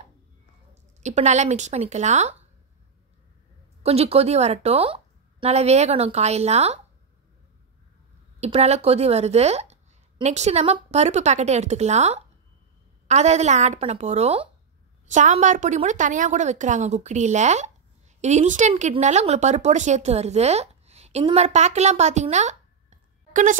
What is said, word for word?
இப்போ நல்லா மிக்ஸ் பண்ணிக்கலாம். கொஞ்சம் கொதி வரட்டும், நல்லா வேகணும் காயெல்லாம். இப்போ நல்லா கொதி வருது. நெக்ஸ்ட்டு நம்ம பருப்பு பேக்கெட்டை எடுத்துக்கலாம். அதை இதில் ஆட் பண்ண போகிறோம். சாம்பார் பொடி மட்டும் தனியாக கூட வைக்கிறாங்க குக்கடியில். இது இன்ஸ்டன்ட் கிட்னால உங்களுக்கு பருப்போடு சேர்த்து வருது. இந்த மாதிரி பேக்கெல்லாம் பார்த்தீங்கன்னா டக்குன்னு